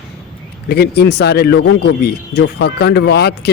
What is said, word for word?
लेकिन इन सारे लोगों को भी जो खंडवाद के